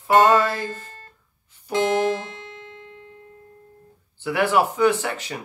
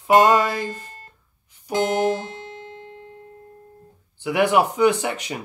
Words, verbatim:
five, four. So there's our first section.